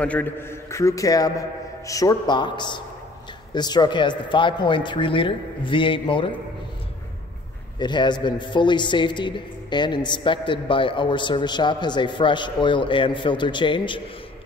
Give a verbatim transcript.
hundred crew cab short box. This truck has the five point three liter V eight motor. It has been fully safetied and inspected by our service shop, has a fresh oil and filter change.